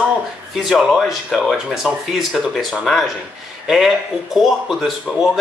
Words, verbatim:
fisiológica ou a dimensão física do personagem é o corpo do o